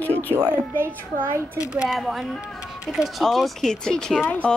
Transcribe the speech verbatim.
cute you are. They try to grab on because she all just, kids are she cute. Tries